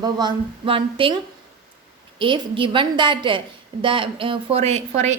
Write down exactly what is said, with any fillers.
But one, one thing, if given that uh, the uh, for a for a